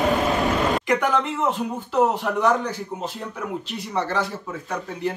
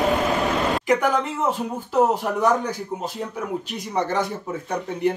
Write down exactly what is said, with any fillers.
¿Qué tal amigos? Un gusto saludarles y como siempre muchísimas gracias por estar pendientes